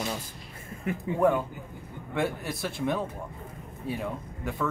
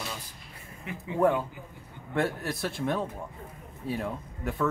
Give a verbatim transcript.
else. Well, but it's such a mental block, you know. The first